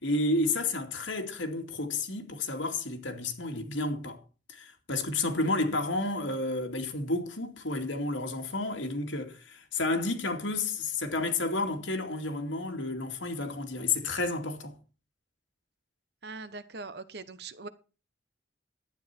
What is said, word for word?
Et, et ça, c'est un très très bon proxy pour savoir si l'établissement il est bien ou pas. Parce que tout simplement, les parents, euh, bah, ils font beaucoup pour évidemment leurs enfants, et donc euh, ça indique un peu, ça permet de savoir dans quel environnement le- l'enfant il va grandir, et c'est très important. Ah, d'accord, ok. Donc, je- ouais.